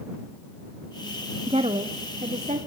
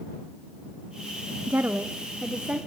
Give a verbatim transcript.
Jarwe, tadi